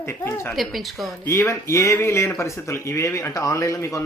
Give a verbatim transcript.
తెప్పించాలి, తెప్పించుకోవాలి. Even ఏవి లేని పరిస్థితులు, ఇవేవి అంటే ఆన్లైన్ లో మీకు